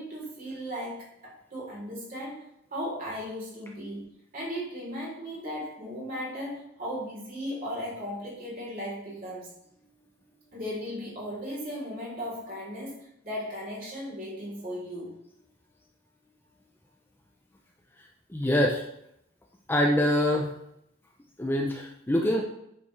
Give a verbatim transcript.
to feel like to understand how I used to be. And it reminds me that no matter how busy or a complicated life becomes, there will be always a moment of kindness, that connection waiting for you. Yes, and uh, I mean, looking